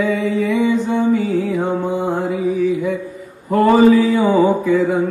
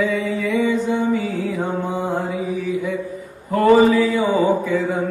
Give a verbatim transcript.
ये ज़मीं हमारी है, होलियों के रंग